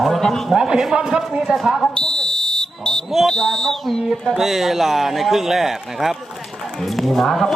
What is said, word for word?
เอาละครับมองไม่เห็นบอลครับมีแต่ขาของผู้เล่นหมดเวลาในครึ่งแรกนะครับมีนาครับ